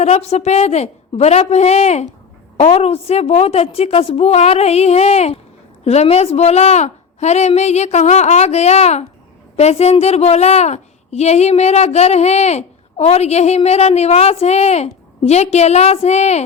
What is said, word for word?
तरफ सफेद बर्फ है और उससे बहुत अच्छी खुशबू आ रही है। रमेश बोला, अरे मैं ये कहाँ आ गया? पैसेंजर बोला, यही मेरा घर है और यही मेरा निवास है। ये कैलाश है।